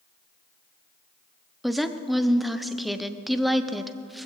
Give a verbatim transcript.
Cosette was intoxicated, delighted.